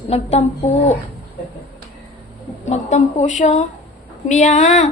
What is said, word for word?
Nagtampo. Nagtampo siya. Mia!